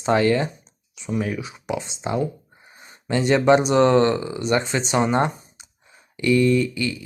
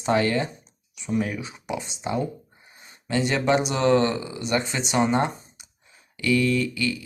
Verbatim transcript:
powstaje, w sumie już powstał, będzie bardzo zachwycona i, i